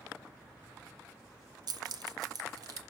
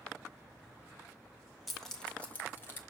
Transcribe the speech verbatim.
(no speech)